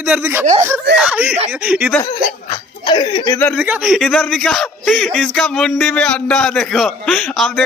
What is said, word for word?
इधर दिखा, इधर इधर दिखा, इधर दिखा, इसका मुंडी में अंडा देखो, अब